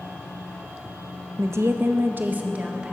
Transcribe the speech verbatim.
Medea then led Jason down the path.